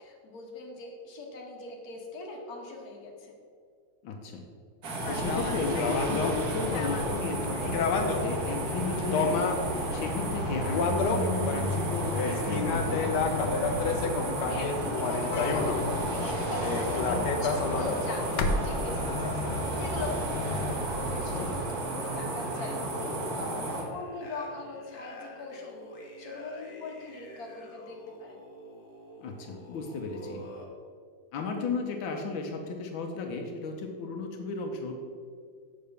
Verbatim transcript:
বুঝবেন যে সেটা নিজের টেস্টের অংশ হয়ে গেছে। আচ্ছা। সেক্ষেত্রে Grabando. Grabando. Toma সেখান থেকে cuatro por esquina de la carrera trece con calle cuarenta y uno. Eh, Claqueta Sonora. আচ্ছা, বুঝতে পেরেছি। আমার জন্য যেটা আসলে সবচেয়ে সহজ লাগে সেটা হচ্ছে পুরনো ছবির অংশ